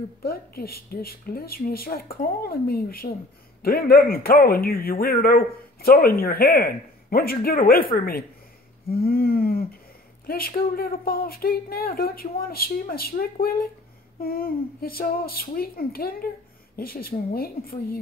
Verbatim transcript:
Your butt just, just glistening. It's like calling me or something. There ain't nothing calling you, you weirdo. It's all in your hand. Why don't you get away from me? Hmm. Let's go, little balls deep now. Don't you want to see my slick willy? Hmm. It's all sweet and tender. It's just been waiting for you.